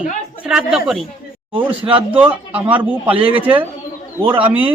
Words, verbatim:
শ্রাদ্ধ করি। ওর শ্রাদ্ধ আমার বউ পালিয়ে গেছে, ওর আমি